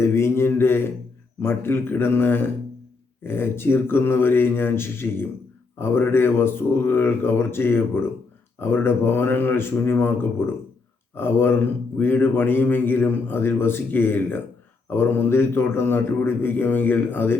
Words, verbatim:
വീഞ്ഞിൻ്റെ മട്ടിൽ കിടന്ന് ചീർക്കുന്നവരെ ഞാൻ ശിക്ഷിക്കും. അവരുടെ വസ്തുവകൾ കവർച്ച ചെയ്യപ്പെടും. അവരുടെ ഭവനങ്ങൾ ശൂന്യമാക്കപ്പെടും. അവർ വീട് പണിയുമെങ്കിലും അതിൽ വസിക്കുകയില്ല. അവർ മുന്തിരിത്തോട്ടം നട്ടുപിടിപ്പിക്കുമെങ്കിൽ അതിൽ